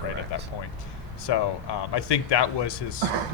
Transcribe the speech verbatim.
right Correct. At that point. So um, I think that was his